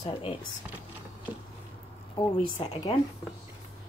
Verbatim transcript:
So it's all reset again.